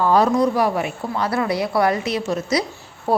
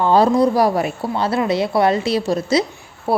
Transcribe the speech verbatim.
அறுநூறுபா வரைக்கும் அதனுடைய குவாலிட்டியை பொறுத்து